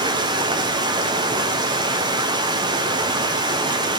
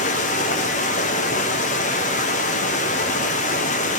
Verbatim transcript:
(no speech)